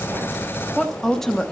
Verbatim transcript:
What ultimate